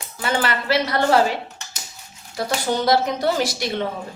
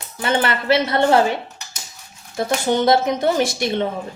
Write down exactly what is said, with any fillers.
মানে মাখবেন ভালোভাবে তত সুন্দর কিন্তু মিষ্টিগুলো হবে।